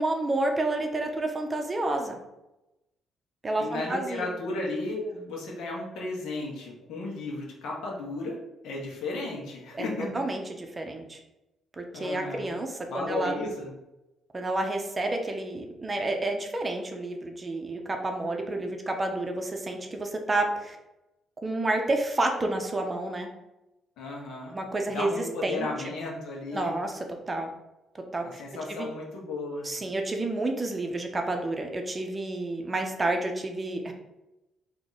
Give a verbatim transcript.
Um amor pela literatura fantasiosa. Pela E na fantasia. literatura ali, você ganhar um presente com um livro de capa dura, é diferente. É totalmente diferente. Porque a Aham. criança quando ela Valoriza. quando ela recebe aquele né, é é diferente o livro de capa mole para o livro de capa dura, você sente que você tá com um artefato na sua mão, né. Aham. Uma coisa Dá um resistente. empoderamento ali. Nossa, total, total. Uma Eu sensação tive muito boa. sim, eu tive muitos livros de capa dura. Eu tive mais tarde eu tive